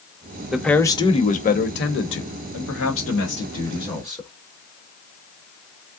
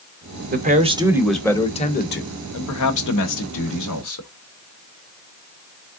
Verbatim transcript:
The parish duty was better attended to, and perhaps domestic duties also.